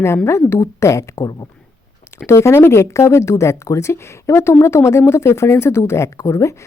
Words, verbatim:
আমরা দুধটা অ্যাড করব। তো এখানে আমি রেড কাপের দুধ অ্যাড করেছি। এবার তোমরা তোমাদের মতো প্রেফারেন্সে দুধ অ্যাড করবে।